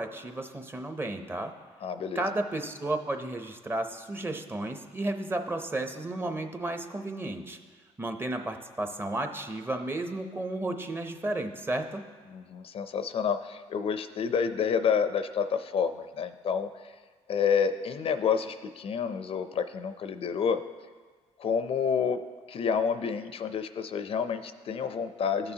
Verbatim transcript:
coletivas funcionam bem, tá? Ah, beleza. Cada pessoa pode registrar sugestões e revisar processos no momento mais conveniente, mantendo a participação ativa mesmo com rotinas diferentes, certo? Uhum, sensacional. Eu gostei da ideia da- das plataformas, né? Então, é, em negócios pequenos, ou para quem nunca liderou, como criar um ambiente onde as pessoas realmente tenham vontade